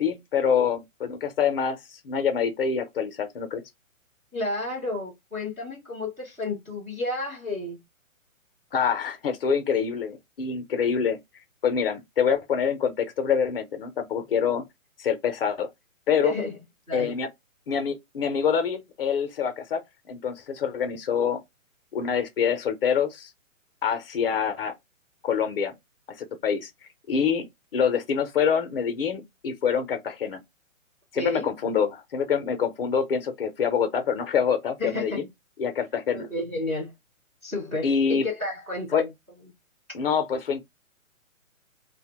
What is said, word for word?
Sí, pero pues nunca está de más una llamadita y actualizarse, ¿no crees? Claro, cuéntame cómo te fue en tu viaje. Ah, estuvo increíble, increíble. Pues mira, te voy a poner en contexto brevemente, ¿no? Tampoco quiero ser pesado, pero eh, Dale. mi, a- mi, ami- mi amigo David, él se va a casar, entonces organizó una despedida de solteros hacia Colombia, hacia tu país. Y los destinos fueron Medellín y fueron Cartagena. Siempre me Ok. confundo, siempre que me confundo pienso que fui a Bogotá, pero no fui a Bogotá, fui a Medellín y a Ok, Cartagena. genial. Súper. ¿Y qué Y tal? fue, Cuéntame. cómo- no, pues fue